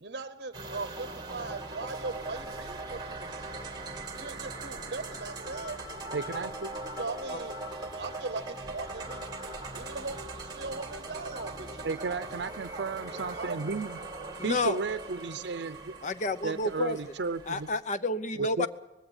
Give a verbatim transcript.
You're not even uh, justified by your white people. You ain't just do nothing out there. Hey, can I ask you? So, I mean, I feel like it's still holding down. Hey, can I can I confirm something? He, he's no. correct when he said I got one more question. I, I, I don't need nobody.